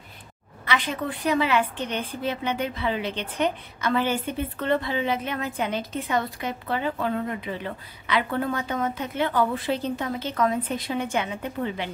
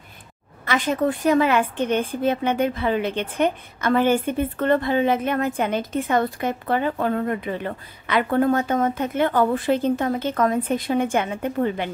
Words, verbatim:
আশা করছি আমার আজকের রেসিপি আপনাদের ভালো লেগেছে। আমার রেসিপিসগুলো ভালো লাগলে আমার চ্যানেলটি সাবস্ক্রাইব করার অনুরোধ রইল। আর কোনো মতামত থাকলে অবশ্যই কিন্তু আমাকে কমেন্ট সেকশনে জানাতে ভুলবেন না।